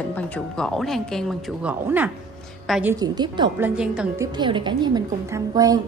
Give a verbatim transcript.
bằng trụ gỗ, lan can bằng trụ gỗ nè. Và di chuyển tiếp tục lên gian tầng tiếp theo để cả nhà mình cùng tham quan.